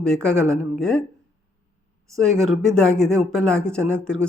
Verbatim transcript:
ಬೇಕಾಗಲ್ಲ ನಮಗೆ. ಸೊ ಈಗ ರುಬ್ಬಿದ್ದಾಗಿದೆ, ಉಪ್ಪೆಲ್ಲ ಹಾಕಿ ಚೆನ್ನಾಗಿ ತಿರುಗಿಸ್